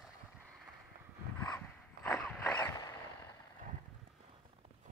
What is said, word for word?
(no speech)